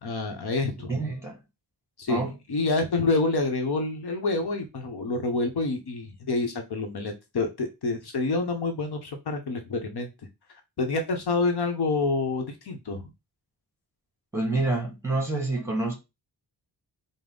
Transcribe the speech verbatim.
a, a esto. Bien, ahí está. Sí, Vamos. y ya después luego le agrego el, el huevo y pues lo revuelvo y, y de ahí saco el omelette. Te, te- te- sería una muy buena opción para que lo experimentes. ¿Tenías pensado en algo distinto? Pues mira, no sé si conozco